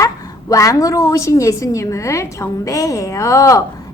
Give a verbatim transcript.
왕으로 오신 예수님을 경배해요.